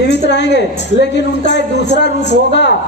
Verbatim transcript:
जीवित रहेंगे, लेकिन उनका एक दूसरा रूप होगा